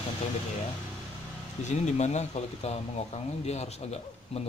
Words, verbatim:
Contohnya ini ya. Di sini dimana kalau kita mengokangnya dia harus agak menurun